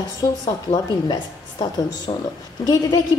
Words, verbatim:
Məhsul satıla bilməz. Statın sonu. Qeyd edək ki,